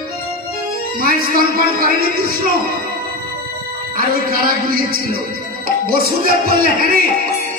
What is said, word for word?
মায়ের স্তনপান করেনি কৃষ্ণ আর ওই কারাগৃহে ছিল। বসুদেব বললে হ্যাঁ রে